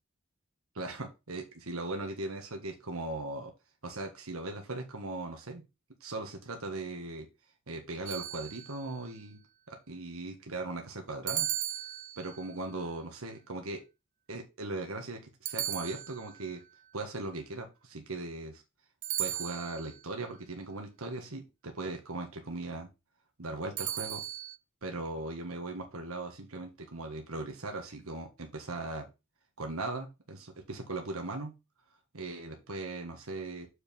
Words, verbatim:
Claro, eh, si lo bueno que tiene eso que es como, o sea, si lo ves de afuera es como, no sé, solo se trata de eh, pegarle a los cuadritos y, y crear una casa cuadrada, pero como cuando, no sé, como que eh, la gracia es que sea como abierto, como que puedes hacer lo que quieras, si quieres, puedes jugar la historia, porque tiene como una historia así, te puedes como entre comillas dar vuelta al juego, pero yo me voy más por el lado simplemente como de progresar, así como empezar con nada, eso, empiezo con la pura mano, eh, después, no sé,